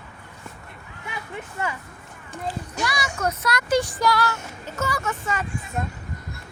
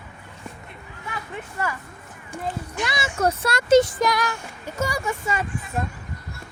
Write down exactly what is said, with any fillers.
Так, прийшла. Нельзя кусатися. Якого кусатися?